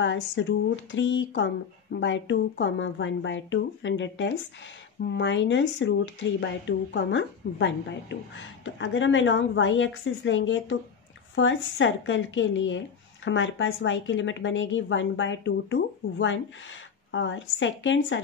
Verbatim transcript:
plus root three comma by two comma one by two and it is minus root three by two comma one by two. तो अगर हम along y axis लेंगे तो first circle के लिए हमारे पास y की limit बनेगी one by two to one और सेकेंड